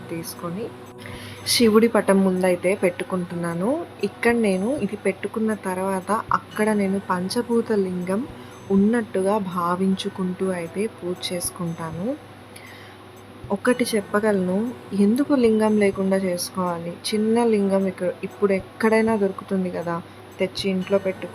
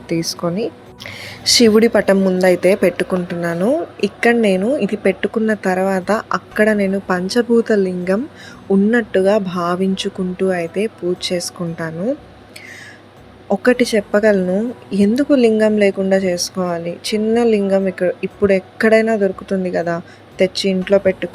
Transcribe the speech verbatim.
తీసుకొని శివుడి పటం ముందైతే పెట్టుకుంటున్నాను. ఇక్కడ నేను ఇది పెట్టుకున్న తర్వాత అక్కడ నేను పంచభూత లింగం ఉన్నట్టుగా భావించుకుంటూ అయితే పూజ చేసుకుంటాను. ఒకటి చెప్పగలను, ఎందుకు లింగం లేకుండా చేసుకోవాలి? చిన్న లింగం ఇక్కడ ఇప్పుడు ఎక్కడైనా దొరుకుతుంది కదా, తెచ్చి ఇంట్లో పెట్టుకు